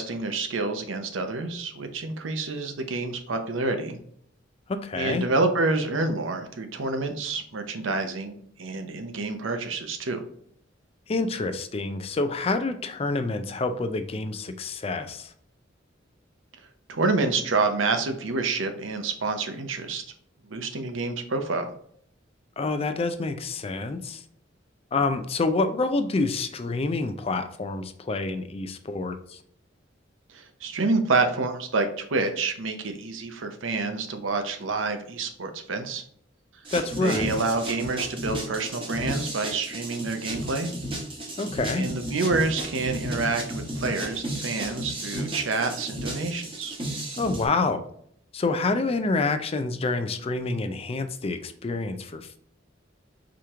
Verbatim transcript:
testing their skills against others, which increases the game's popularity. And Okay. developers earn more through tournaments, merchandising, and in game purchases too. Interesting. So, how do tournaments help with the game's success? Tournaments draw massive viewership and sponsor interest, boosting a game's profile. Oh, that does make sense. Um, so what role do streaming platforms play in esports? Streaming platforms like Twitch make it easy for fans to watch live esports events. That's They right. allow gamers to build personal brands by streaming their gameplay, Okay. and the viewers can interact with players and fans through chats and donations. Oh, wow. So how do interactions during streaming enhance the experience for